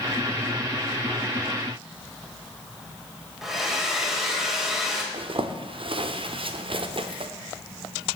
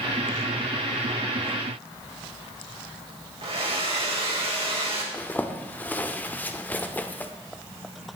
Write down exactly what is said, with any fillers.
(no speech)